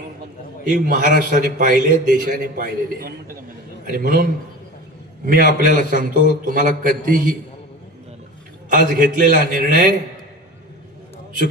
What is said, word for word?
ही महाराष्ट्राने पाहिले, देशाने पाहिलेली आहे. आणि म्हणून मी आपल्याला सांगतो, तुम्हाला कधीही आज घेतलेला निर्णय